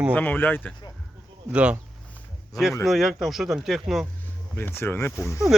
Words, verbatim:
Замовляйте. Да. Техно, як там, що там, техно? Блін, Серега, не пам'ятаю.